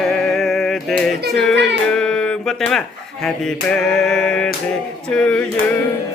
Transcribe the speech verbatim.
birthday to you. 뭐 때문에 Happy birthday to you.